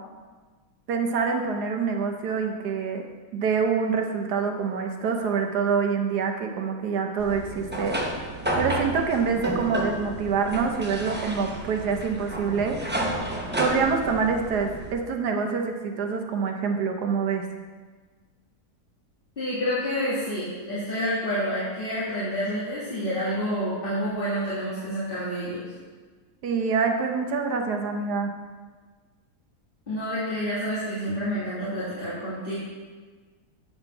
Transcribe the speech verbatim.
pensar en poner un negocio y que dé un resultado como esto, sobre todo hoy en día que como que ya todo existe. Pero siento que en vez de como desmotivarnos y verlo como pues ya es imposible, podríamos tomar estos, estos negocios exitosos como ejemplo, como ves. Sí, creo que sí, estoy de acuerdo. Hay que aprenderles y algo, algo bueno tenemos que sacar de ellos. Y ay, pues muchas gracias, amiga. No de que ya sabes que siempre me encanta platicar contigo.